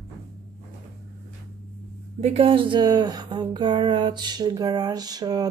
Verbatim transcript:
because the uh, garage garage uh,